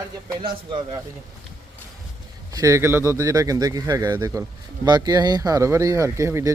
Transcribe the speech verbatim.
ਜੇ ਪਹਿਲਾ ਸੁਗਾ ਵੈੜ ਜੀ ਛੇ ਕਿਲੋ ਦੁੱਧ ਜਿਹੜਾ ਕਹਿੰਦੇ ਕਿ ਹੈਗਾ ਇਹਦੇ ਕੋਲ। ਬਾਕੀ ਅਸੀਂ ਹਰ ਵਾਰੀ ਹਰ ਕਿਸੇ ਵੀਡੀਓ